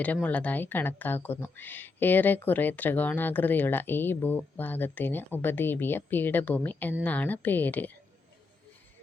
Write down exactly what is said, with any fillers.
ഉയരമുള്ളതായി കണക്കാക്കുന്നു. ഏറെക്കുറെ ത്രികോണാകൃതിയുള്ള ഈ ഭൂഭാഗത്തിന് ഉപദ്വീപീയ പീഠഭൂമി എന്നാണ് പേര്.